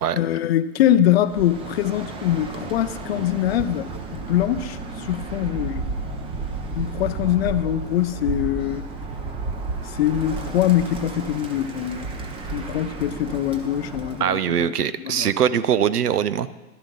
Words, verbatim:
Ouais. Euh, quel drapeau présente une croix scandinave blanche sur fond rouge? Une croix scandinave, en gros, c'est euh, c'est une croix, mais qui n'est pas faite au milieu, quoi, en gros. Une croix qui peut être faite en haut à gauche, en haut à Ah oui, droite, oui, ok. pas C'est quoi, mal. du coup, redis, redis-moi.